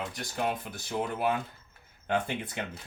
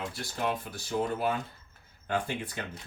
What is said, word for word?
I've just gone for the shorter one. And I think it's going to be